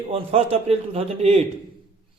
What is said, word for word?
on first April two thousand eight,